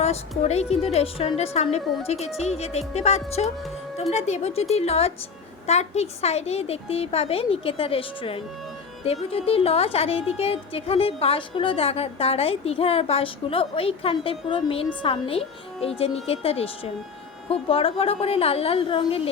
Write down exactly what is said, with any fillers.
Cross করেই কিন্তু রেস্টুরেন্টের সামনে পৌঁছে গেছি। যে দেখতে পাচ্ছ তোমরা দেবজ্যোতি লজ, তার ঠিক সাইডে দেখতেই পাবে নিকেতা রেস্টুরেন্ট। দেবজ্যোতি লজ আর এদিকে যেখানে বাসগুলো দাঁড়ায় দীঘার বাসগুলো, ওইখানটায় পুরো মেন সামনেই এই যে নিকেতা রেস্টুরেন্ট। খুব বড় বড় করে লাল লাল রঙের